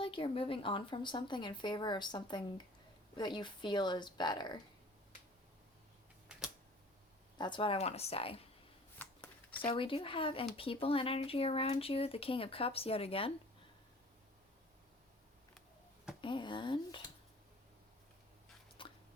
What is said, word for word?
like you're moving on from something in favor of something that you feel is better. That's what I want to say. So we do have in people and energy around you, the King of Cups yet again. And